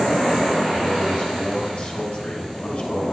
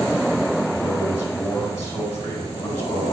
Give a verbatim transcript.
There's more sulfate.